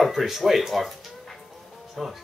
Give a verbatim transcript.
Pretty sweet, like, it's nice.